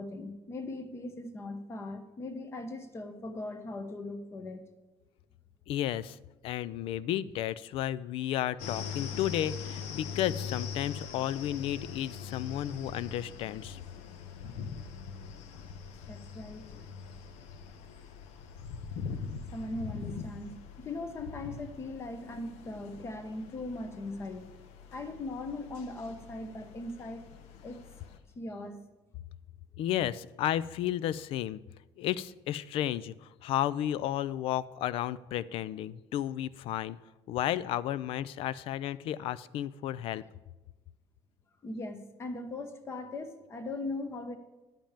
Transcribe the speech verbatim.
Maybe peace is not far. Maybe I just uh, forgot how to look for it. Yes, and maybe that's why we are talking today because sometimes all we need is someone who understands. That's right. Someone who understands. You know, sometimes I feel like I'm uh, carrying too much inside. I look normal on the outside, but inside it's chaos. Yes, I feel the same. It's strange how we all walk around pretending to be fine while our minds are silently asking for help. Yes, and the worst part is I don't know how it.